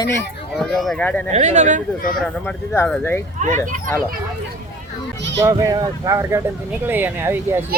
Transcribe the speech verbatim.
છોકરા રમાડી દીધા, હવે જઈ ઘેરે હાલો. તો ભાઈ ફ્લાવર ગાર્ડન થી નીકળી અને આવી ગયા છીએ